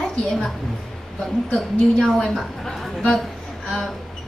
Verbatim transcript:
gì em ạ? Vẫn cực như nhau em ạ. Vâng, à,